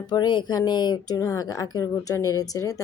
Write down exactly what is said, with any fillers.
তারপরে এখানে একটু আখের গুড়টা নেড়ে চেড়ে